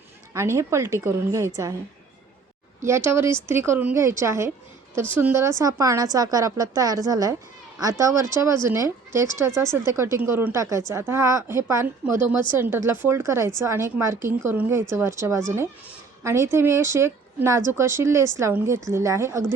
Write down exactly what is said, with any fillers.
आणि हे पलटी करून घ्यायचं आहे. याच्यावर इस्त्री करून घ्यायची आहे. तर सुंदर असा पानाचा आकार आपला तयार झाला आहे. आता वरच्या बाजूने जे एक्स्ट्राचं असेल ते कटिंग करून टाकायचं. आता हा हे पान मधोमध सेंटरला फोल्ड करायचं आणि एक मार्किंग करून घ्यायचं वरच्या बाजूने. आणि इथे मी अशी एक नाजूक अशी लेस लावून घेतलेली आहे. अगदी